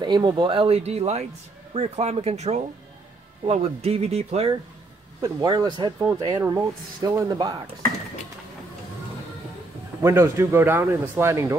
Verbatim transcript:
aimable L E D lights, rear climate control, along with D V D player, with wireless headphones and remotes still in the box. Windows do go down in the sliding door.